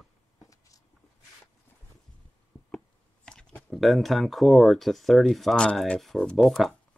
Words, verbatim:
Bentancur to thirty-five for Boca.